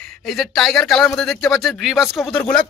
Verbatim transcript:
এই যে tiger colour মধ্যে দেখতে পাচ্ছেন গ্রিবাস কবুতরগুলো